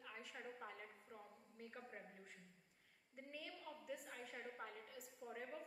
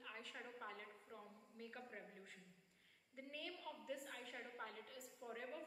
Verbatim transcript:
eyeshadow palette from Makeup Revolution. The name of this eyeshadow palette is Forever